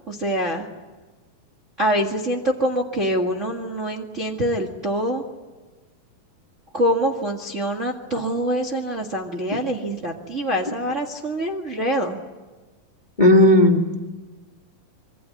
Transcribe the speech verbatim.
O sea, a veces siento como que uno no entiende del todo cómo funciona todo eso en la Asamblea Legislativa. Esa vara es un enredo. Mm.